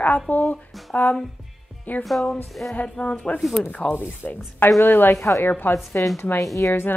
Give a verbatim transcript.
Apple um, earphones, headphones, what do people even call these things? I really like how AirPods fit into my ears, and